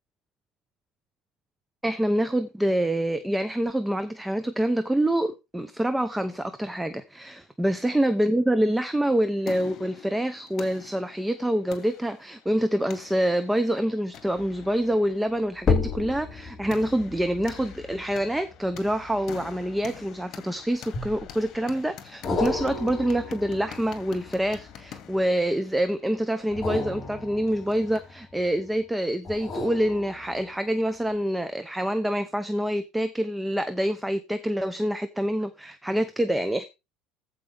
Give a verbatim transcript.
إحنا بناخد يعني إحنا بناخد معالجة حيوانات والكلام ده كلّه في رابعة وخامسة أكتر حاجة، بس إحنا بالنسبة للحمة وال والفراخ وصلاحيتها وجودتها وإمتى تبقى س بايظة وإمتى مش تبقى مش بايظة واللبن والحاجات دي كلّها، إحنا بناخد يعني بناخد الحيوانات كجراحة وعمليات ومش عارفة تشخيص وك وكل الكلام ده، وفي نفس الوقت برضه بناخد اللحمة والفراخ وإز إم إمتى تعرف إن دي بايظة، إمتى تعرف إن دي مش بايظة، آآ إزاي ت إزاي تقول إن ح الحاجة دي مثلًا الحيوان ده ما ينفعش إن هو يتاكل، لأ ده ينفع يتاكل لو شِلنا حتّة منّه، حاجات كده يعني.